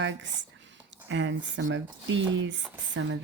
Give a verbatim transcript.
and some of these, some of